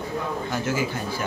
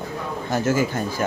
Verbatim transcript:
那就可以看一下。